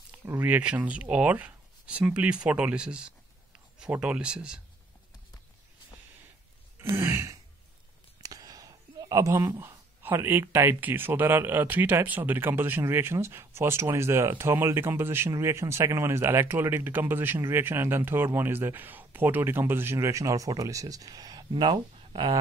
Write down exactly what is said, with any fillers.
reactions or simply photolysis. Photolysis. अब हम हर एक टाइप की, so there are uh, three types of the decomposition reactions. First one is the thermal decomposition reaction, second one is the electrolytic decomposition reaction, and then third one is the photo decomposition reaction or photolysis. Now uh,